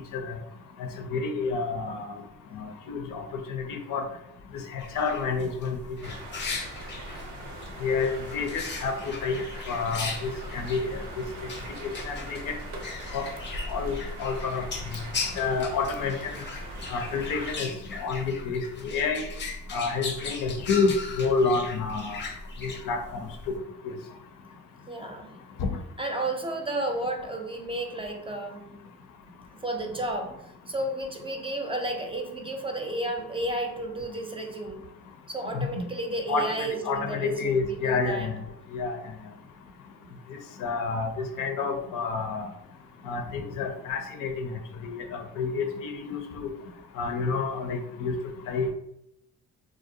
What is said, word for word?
each other. That's a very uh, uh, huge opportunity for this H R management people. Yeah, they just have to type uh, this candidate, this application, and they get all, all, all sort of things. The automation uh, filtration is on the place. The A I uh, is playing a huge role on uh, these platforms too. Yes. Yeah, and also the what uh, we make like um, for the job. So which we give uh, like if we give for the A I, A I to do this resume. So automatically the A I Automatic, is doing the resume. automatically, We do yeah, yeah, that. yeah, yeah, yeah. yeah. This uh, this kind of uh, uh, things are fascinating actually. Uh, previously, we used to uh, you know like we used to type